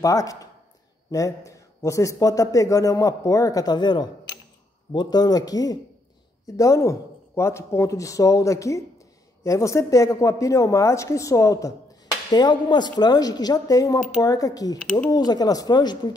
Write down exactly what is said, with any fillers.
impacto, né? Vocês podem estar pegando uma porca, tá vendo? Ó? Botando aqui e dando quatro pontos de solda aqui. E aí você pega com a pneumática e solta. Tem algumas flanges que já tem uma porca aqui. Eu não uso aquelas flanges porque